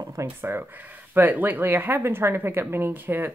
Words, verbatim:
don't think so. But lately I have been trying to pick up mini kits.